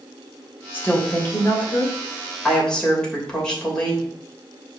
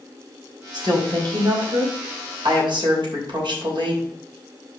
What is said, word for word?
"Still thinking of her?" I observed reproachfully.